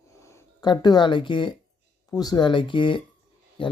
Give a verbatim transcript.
கட்டு வேலைக்கு பூசு வேலைக்கு